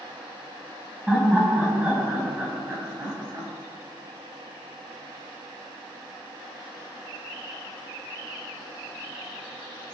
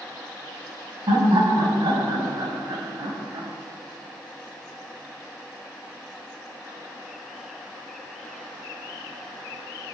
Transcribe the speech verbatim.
(no speech)